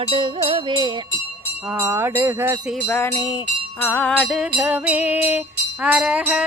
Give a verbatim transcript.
ஆடுகவே ஆடுக சிவனே ஆடுகவே அரஹ